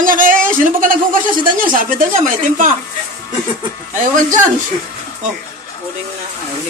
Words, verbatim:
Kanya kay, sino ba ka naghugas siya? Si Daniel, sabi daw niya, may timpa. Ayawan dyan. Oh, uling na.